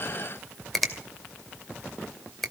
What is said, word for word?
(no speech)